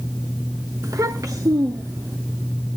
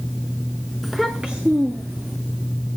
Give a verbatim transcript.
Puppy.